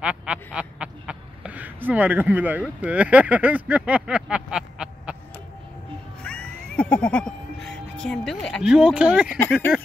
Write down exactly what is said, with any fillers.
Somebody gonna be like, what the hell is going on? I can't do it. I can't you okay?